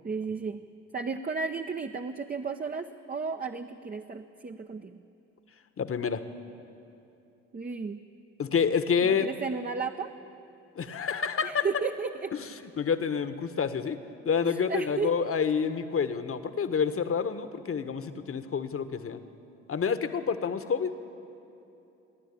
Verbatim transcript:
Sí, sí, sí. Salir con alguien que necesita mucho tiempo a solas o alguien que quiere estar siempre contigo. La primera. Uy, Es que, es ¿no quieres que tener una lapa? no quiero tener un crustáceo, ¿sí? O sea, no quiero tener algo ahí en mi cuello. No, porque debe ser raro, ¿no? Porque digamos si tú tienes hobbies o lo que sea. A menos que compartamos hobby.